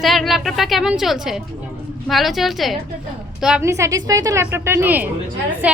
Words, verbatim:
Sir ল্যাপটপটা কেমন চলছে? ভালো চলছে তো? আপনি স্যাটিসফাই তো ল্যাপটপটা নিয়ে?